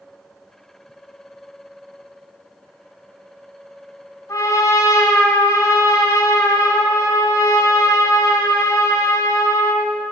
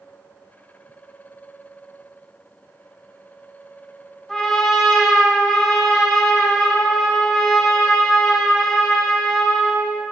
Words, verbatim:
(no speech)